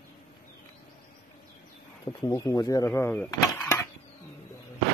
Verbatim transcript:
다 붕어붕어 지어라 그러게.